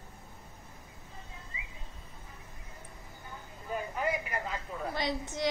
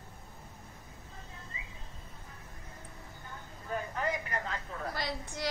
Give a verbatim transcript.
Ay, pinag-act ko rin.